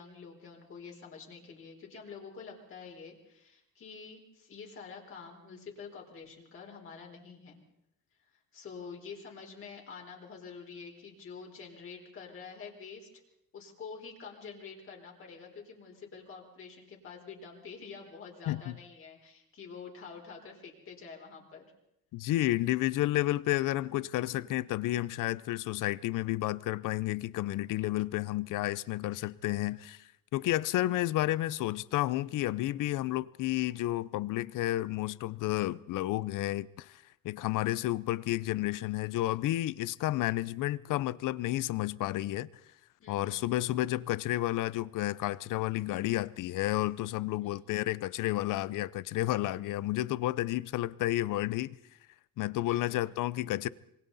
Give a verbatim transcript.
Young लोग हैं उनको ये समझने के लिए, क्योंकि हम लोगों को लगता है ये कि ये सारा काम म्युनिसिपल कॉर्पोरेशन का और हमारा नहीं है। सो so, ये समझ में आना बहुत ज़रूरी है कि जो जनरेट कर रहा है वेस्ट उसको ही कम जनरेट करना पड़ेगा, क्योंकि म्युनिसिपल कॉर्पोरेशन के पास भी डंप एरिया बहुत ज़्यादा नहीं है कि वो उठा उठा कर फेंकते जाए वहाँ पर। जी, इंडिविजुअल लेवल पे अगर हम कुछ कर सकें तभी हम शायद फिर सोसाइटी में भी बात कर पाएंगे कि कम्युनिटी लेवल पे हम क्या इसमें कर सकते हैं। क्योंकि अक्सर मैं इस बारे में सोचता हूँ कि अभी भी हम लोग की जो पब्लिक है, मोस्ट ऑफ द लोग हैं, एक, एक हमारे से ऊपर की एक जनरेशन है जो अभी इसका मैनेजमेंट का मतलब नहीं समझ पा रही है। और हम्म सुबह सुबह जब कचरे वाला जो क- कचरा वाली गाड़ी आती है और तो सब लोग बोलते हैं अरे कचरे वाला आ गया, कचरे वाला आ गया। मुझे तो बहुत अजीब सा लगता है ये वर्ड ही। मैं तो बोलना चाहता हूँ कि कचरे